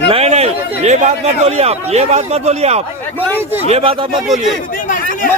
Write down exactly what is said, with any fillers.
नहीं नहीं, ये बात मत बोलिए आप, ये बात मत बोलिए आप, ये बात आप मत बोलिए।